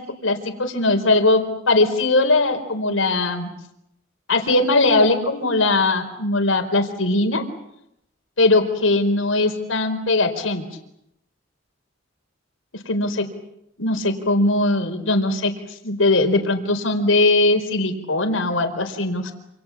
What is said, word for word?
plástico, sino es algo parecido a la, como la, así de maleable como la, como la plastilina, pero que no es tan pegachento. Es que no sé, no sé cómo, yo no sé, de, de pronto son de silicona o algo así, no sé.